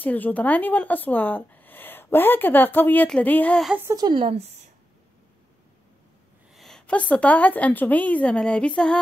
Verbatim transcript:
الجدران والأسوار، وهكذا قويت لديها حاسة اللمس، فاستطاعت أن تميز ملابسها